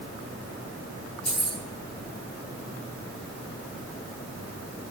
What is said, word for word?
(no speech)